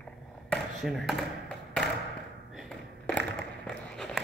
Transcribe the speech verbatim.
Center.